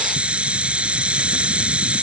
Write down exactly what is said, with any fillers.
(no speech)